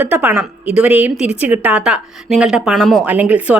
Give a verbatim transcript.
പണം ഇതുവരെയും തിരിച്ചു കിട്ടാത്ത നിങ്ങളുടെ പണമോ അല്ലെങ്കിൽ